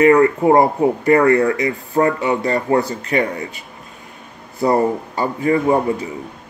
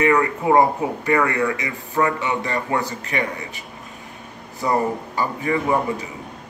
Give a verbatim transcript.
quote-unquote barrier in front of that horse and carriage. So um, here's what I'm going to do.